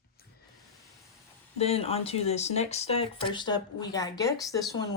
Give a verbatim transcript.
Then onto this next stack. First up, we got Gex. This one